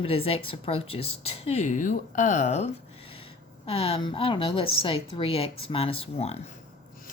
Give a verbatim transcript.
But as x approaches two of, um, I don't know, let's say three x minus one.